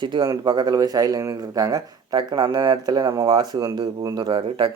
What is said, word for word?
வச்சுட்டு அங்கிட்டு பக்கத்தில் போய் சைடில் நின்றுட்டு இருக்காங்க. டக்குன்னு அந்த நேரத்தில் நம்ம வாசு வந்து பூந்துடுறாரு. டக்கு